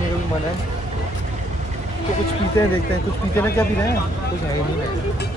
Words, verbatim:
मन है तो कुछ पीते हैं, देखते हैं कुछ पीते ना, क्या पी रहे हैं, कुछ है ही नहीं।